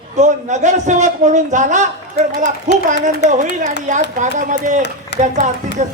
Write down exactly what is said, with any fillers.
तो नगरसेवक म्हणून झाला तर मला खूप आनंद होईल आणि याच भागामध्ये त्याचा अतिशय